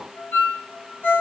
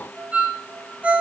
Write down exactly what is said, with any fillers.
(no speech)